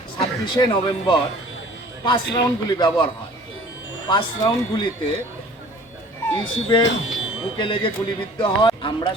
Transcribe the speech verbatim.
ছাব্বিশে নভেম্বর পাঁচ রাউন্ড গুলি ব্যবহার হয়। পাঁচ রাউন্ড গুলিতে ইউসুফের বুকে লেগে গুলিবিদ্ধ হয়। আমরা